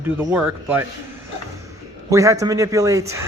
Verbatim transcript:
do the work, but we had to manipulate